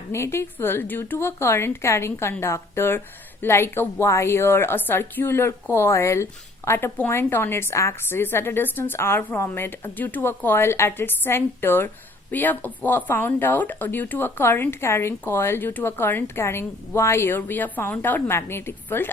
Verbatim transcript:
magnetic field due to a current carrying conductor like a wire, a circular coil at a point on its axis at a distance r from it, due to a coil at its center. We have found out due to a current carrying coil, due to a current carrying wire, we have found out magnetic field